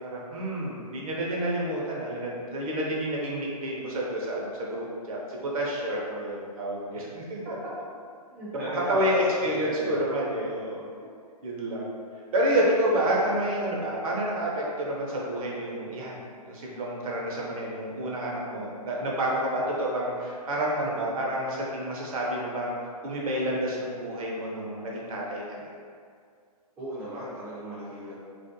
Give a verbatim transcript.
Parang, "Hmm, di niyo na din nalimutan, ah, nag yun na din yung naging nickname ko sa sa ano, sa group chat, si Potassium," ayun tawag nila. Nakakatawa yung experience ko naman, eh, oo, yun lang. Pero yun, ikaw ba, ah, may ano ba, paano nakaapekto naman sa buhay mo yung 'yan, yung simpleng karanasan mo na yun, yung unang anak mo, na nagbago ka ba, totoo bang parang ano ba, parang sa tingin masasabi mo bang umiba yung landas ng buhay mo nung naging tatay ka na? Oo naman, talagang malaki 'yan.